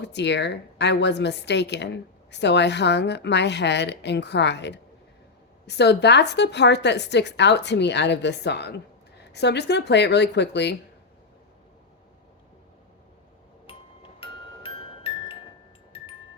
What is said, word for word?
dear, I was mistaken. So I hung my head and cried. So that's the part that sticks out to me out of this song. So I'm just going to play it really quickly.